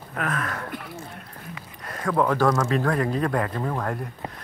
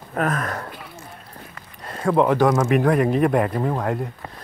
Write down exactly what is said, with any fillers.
เขาบอกเอาโดรนมาบินด้วยอย่างนี้จะแบกยังไม่ไหวเลย